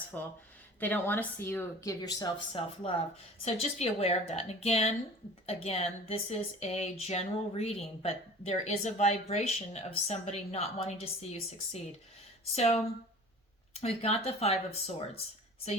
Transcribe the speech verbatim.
successful. They don't want to see you give yourself self-love. So just be aware of that. And again, again, this is a general reading, but there is a vibration of somebody not wanting to see you succeed. So we've got the Five of Swords. So